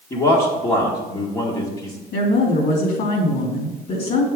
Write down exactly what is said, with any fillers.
He watched Blount move one of his pieces. Their mother was a fine woman, but some